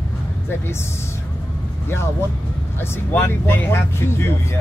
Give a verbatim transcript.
that is, yeah, what I think one really what they have to do. Yeah.